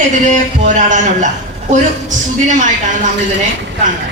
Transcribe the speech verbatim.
എതിരെ പോരാടാനുള്ള ഒരു സുദിനമായിട്ടാണ് നാം ഇതിനെ കാണുന്നത്.